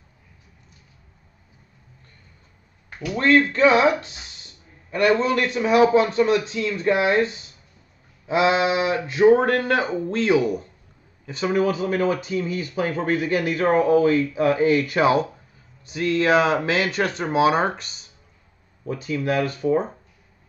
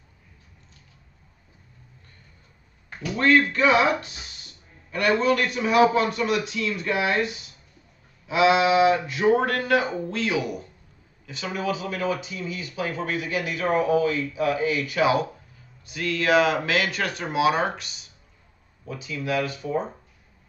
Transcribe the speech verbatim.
We've got, and I will need some help on some of the teams, guys. Uh, Jordan Wheel. If somebody wants to let me know what team he's playing for, because again, these are all uh, A H L. It's the uh, Manchester Monarchs. What team that is for?